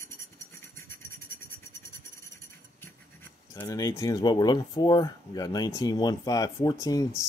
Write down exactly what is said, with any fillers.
ten and eighteen is what we're looking for. We got nineteen, one, five, fourteen,